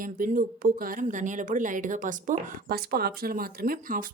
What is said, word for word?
బియ్యం పిండి, ఉప్పు, కారం, ధనియాల పొడి, లైట్గా పసుపు పసుపు ఆప్షనల్ మాత్రమే. హాఫ్